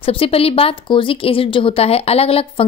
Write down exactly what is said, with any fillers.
सबसे पहली बात, कोजिक एसिड जो होता है अलग अलग